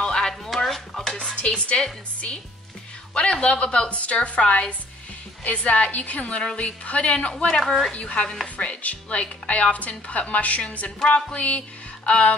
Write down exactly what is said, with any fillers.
I'll add more. I'll just taste it and see. What I love about stir fries is that you can literally put in whatever you have in the fridge. Like I often put mushrooms and broccoli, um,